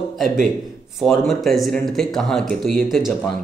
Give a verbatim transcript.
एबे former president थे कहाँ के, तो ये थे जापान।